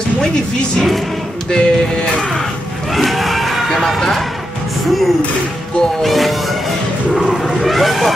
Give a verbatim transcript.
Es muy difícil de, de matar por cuerpo a